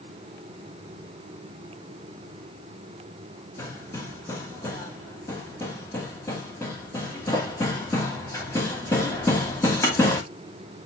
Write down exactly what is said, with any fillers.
(no speech)